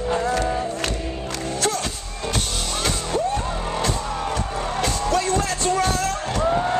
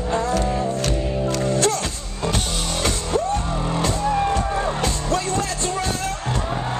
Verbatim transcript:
Where you at, Toronto?